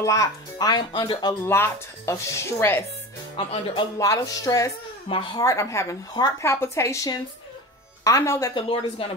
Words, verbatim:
a lot. I am under a lot of stress. I'm under a lot of stress. My heart, I'm having heart palpitations. I know that the Lord is going to